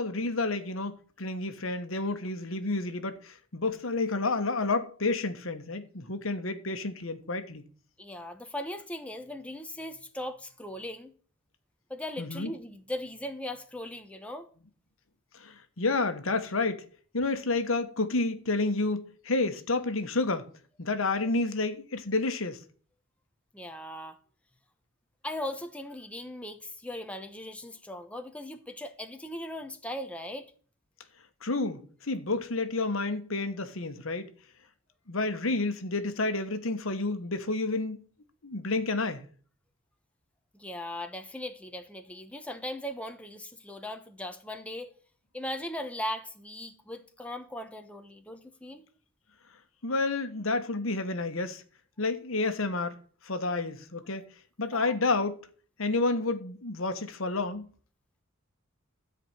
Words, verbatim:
Reels are like, you know, clingy friends. They won't leave, leave you easily. But books are like a lot, a lot, a lot patient friends, right? Who can wait patiently and quietly. Yeah, the funniest thing is when Reels say stop scrolling, but they're literally Mm-hmm. re- the reason we are scrolling, you know? Yeah, that's right. You know, it's like a cookie telling you, hey, stop eating sugar. That irony is like, it's delicious. Yeah. I also think reading makes your imagination stronger because you picture everything in your own style, right? True. See, books let your mind paint the scenes, right? While reels, they decide everything for you before you even blink an eye. Yeah, definitely, definitely. You know, sometimes I want Reels to slow down for just one day. Imagine a relaxed week with calm content only, don't you feel? Well, that would be heaven, I guess. Like A S M R for the eyes, okay? But I Yeah. doubt anyone would watch it for long.